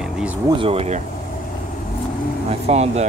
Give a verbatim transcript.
And these woods over here, I found uh,